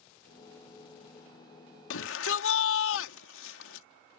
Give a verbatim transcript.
Come on!